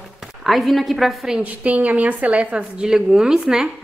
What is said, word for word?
Aí vindo aqui pra frente tem as minhas seletas de legumes, né?